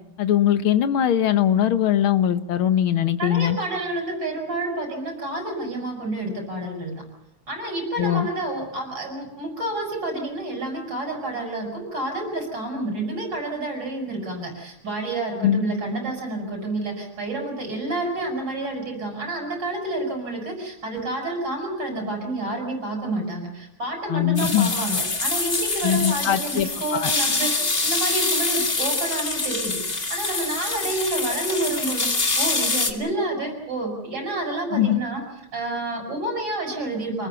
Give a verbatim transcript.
அது உங்களுக்கு என்ன மாதிரியான உணர்வுகள்லாம் உங்களுக்கு தரும்னு நீங்க பழைய நினைக்கிறீங்க? பாடல்கள் வந்து பெரும்பாலும் பார்த்தீங்கன்னா, காதல் மையமா கொண்டு எடுத்த பாடல்கள் தான். ஆனா, இப்ப ஓ! நம்ம வந்து ஒ அவ் மு முக்காவாசி பார்த்துட்டீங்கன்னா, எல்லாமே காதல் பாடல்களா இருக்கும். காதல் பிளஸ் காமம் ரெண்டுமே கலந்து தான் எழுதியிருந்திருக்காங்க. வாலியா இருக்கட்டும், இல்ல கண்ணதாசனா இருக்கட்டும், இல்ல வைரமுத்து எல்லாருமே அந்த மாரி தான் எழுதியிருக்காங்க. ஆனா, அந்த காலத்துல இருக்கவங்களுக்கு அது காதல், காமம் கலந்த பாட்டுன்னு யாருமே பார்க்க மாட்டாங்க. பாட்ட மட்டும் தான் ஆமா. பார்ப்பாங்க. ஆனா, இன்னைக்கு வர பாடல் இந்த காட்சிய பார்ப்பாங்க. கோவம், நட்பு இந்த மாரி இருக்கும்போது ஓப்பனாவே தெரியுது. ஆனா, நம்ம நாளடைவுல வளர்ந்து வரும்போது ஓ! இது இதெல்லாம் அது. ஓ! ஏன்னா அதெல்லாம் ம். பார்த்தீங்கன்னா, அ உவமையா வச்சு எழுதியிருப்பாங்க.